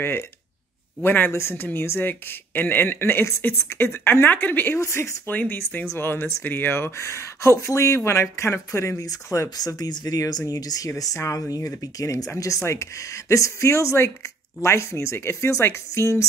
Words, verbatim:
it when I listen to music, and, and, and it's, it's, it's, I'm not going to be able to explain these things well in this video. Hopefully when I kind of put in these clips of these videos and you just hear the sounds and you hear the beginnings, I'm just like, this feels like life music. It feels like theme